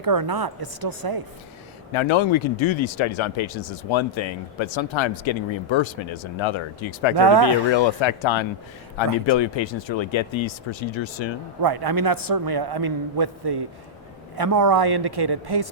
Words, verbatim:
or not, it's still safe. Now, knowing we can do these studies on patients is one thing, but sometimes getting reimbursement is another. Do you expect there to be a real effect on, on right. the ability of patients to really get these procedures soon? Right, I mean, that's certainly, a, I mean, with the M R I indicated pacemaker,